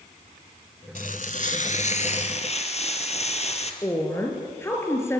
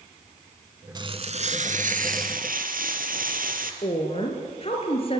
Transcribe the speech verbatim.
Or how can